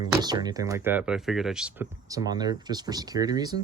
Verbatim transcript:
or anything like that, but I figured I'd just put some on there just for security reasons.